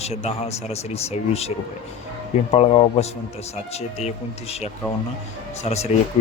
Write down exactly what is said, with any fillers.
दहा सरासरी सव्वीसशे रुपये. पिंपळगाव बसवंत सातशे ते एकोणतीसशे एक्कावन्न सरासरी एकवीस